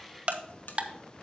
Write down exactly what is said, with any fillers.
(no speech)